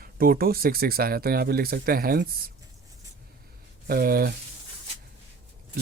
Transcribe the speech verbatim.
To to six six आया। तो यहाँ पे लिख सकते हैं हैंस